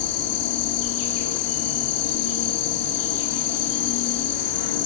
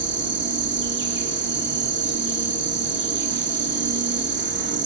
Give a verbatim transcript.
(no speech)